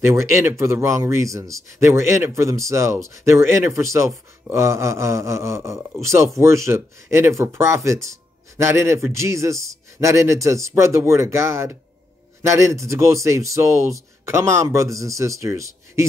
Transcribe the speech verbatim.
They were in it for the wrong reasons. They were in it for themselves. They were in it for self, uh, uh, uh, uh, uh, self-worship, in it for profit, not in it for Jesus, not in it to spread the word of God, not in it to, to go save souls. Come on, brothers and sisters. He's